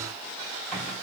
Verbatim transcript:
(no speech)